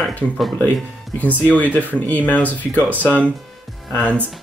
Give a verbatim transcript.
acting properly. You can see all your different emails if you've got some, and